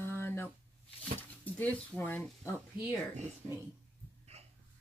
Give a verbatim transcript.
Uh, no, this one up here is me.